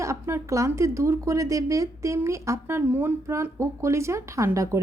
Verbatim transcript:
আপনার ক্লান্তি দূর করে দেবে, তেমনি আপনার মন প্রাণ ও কলিজা ঠান্ডা করে